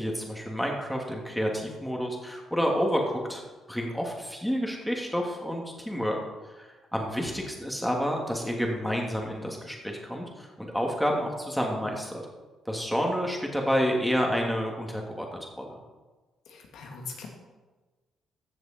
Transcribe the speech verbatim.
wie jetzt zum Beispiel Minecraft im Kreativmodus oder Overcooked, bringen oft viel Gesprächsstoff und Teamwork. Am wichtigsten ist aber, dass ihr gemeinsam in das Gespräch kommt und Aufgaben auch zusammen meistert. Das Genre spielt dabei eher eine untergeordnete Rolle. Bei uns klappt